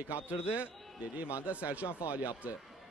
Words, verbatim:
Kaptırdı. Dediğim anda Selçuk faul yaptı.